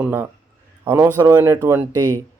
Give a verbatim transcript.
ఉన్న అనవసరమైనటువంటి